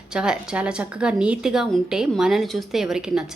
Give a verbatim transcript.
చాలా చాలా చక్కగా నీట్గా ఉంటే మనల్ని చూస్తే ఎవరికి నచ్చదు.